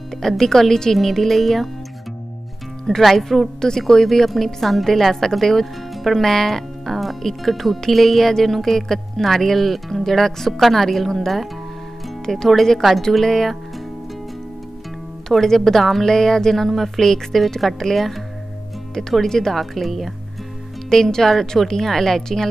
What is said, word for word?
ते अद्धी कौली चीनी दी लई आ। ड्राई फ्रूट तुसी कोई भी अपनी पसंद दे लै सकदे हो, पर मैं एक ठूठी लई है जिन्हों कि नारियल जिहड़ा सुक्का नारियल हुंदा है, ते थोड़े जे काजू ले आ, थोड़े जे बदाम ले आ जिन्होंने मैं फ्लेक्स दे विच कट लिया, ते थोड़ी जी दाख लई आ, तीन चार छोटियां इलायचियां